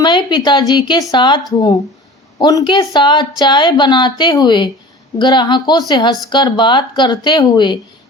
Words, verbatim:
मैं पिताजी के साथ हूँ। उनके साथ चाय बनाते हुए, ग्राहकों से हंसकर बात करते हुए